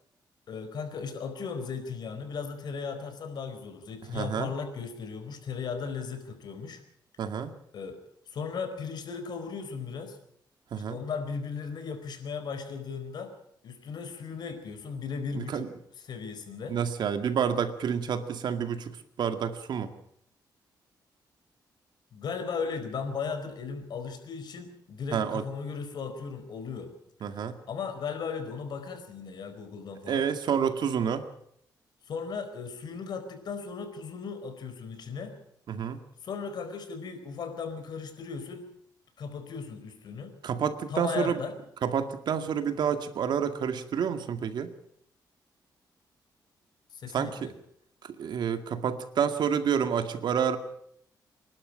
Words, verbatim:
Ee, kanka işte atıyorsun zeytinyağını. Biraz da tereyağı atarsan daha güzel olur. Hı Zeytinyağı hı. parlak gösteriyormuş. Tereyağı da lezzet katıyormuş. Hı hı. Ee, Sonra pirinçleri kavuruyorsun biraz. Hı İşte hı. onlar birbirlerine yapışmaya başladığında üstüne suyunu ekliyorsun. Bire bir Ka- buçuk seviyesinde. Nasıl yani? Bir bardak pirinç attıysan bir buçuk bardak su mu? Galiba öyleydi. Ben bayağıdır elim alıştığı için Ha direkt o. kafama göre su atıyorum. Oluyor. Hı hı. Ama galiba öyleydi. Ona bakarsın yine ya Google'dan falan. Evet, sonra tuzunu. Sonra e, suyunu kattıktan sonra tuzunu atıyorsun içine. Hı hı. Sonra kanka işte bir ufaktan bir karıştırıyorsun. Kapatıyorsun üstünü. Kapattıktan Tam sonra ayarda. kapattıktan sonra bir daha açıp ara ara karıştırıyor musun peki? Sesin Sanki gitti. k- e, kapattıktan sonra diyorum açıp ara ara